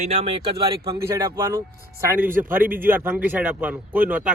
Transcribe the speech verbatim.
મહિનામાં એક જ વાર એક ફંગીસાઇડ આપવાનું, સાઠ દિવસે ફરી બીજી વાર ફંગીસાઇડ આપવાનું, કોઈ નહોતા